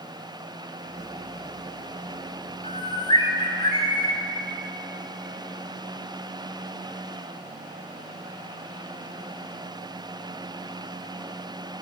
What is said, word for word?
(no speech)